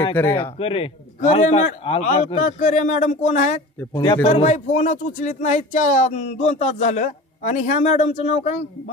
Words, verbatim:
करे अलका करे मॅडम कोण आहेत? त्या परवाई फोनच उचलीत नाहीत, दोन तास झालं. आणि ह्या मॅडमचं नाव काय?